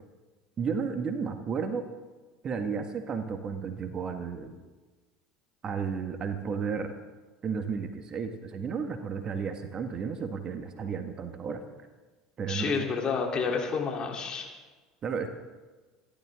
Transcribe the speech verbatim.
Yo no, yo no me acuerdo que la liase tanto cuando llegó al, al, al poder en dos mil dieciséis. O sea, yo no recuerdo que la liase tanto. Yo no sé por qué la está liando tanto ahora. Pero no, Sí, es no. verdad, aquella vez fue más... Claro,